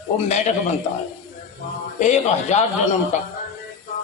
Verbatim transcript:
वो मेढक बनता है एक हजार जन्म तक।